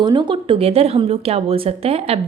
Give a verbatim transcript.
दोनों को टुगेदर हम लोग क्या बोल सकते हैं,